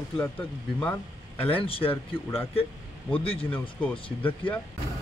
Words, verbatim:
तक विमान Allianz share की उड़ा के मोदी जी ने उसको सिद्ध किया।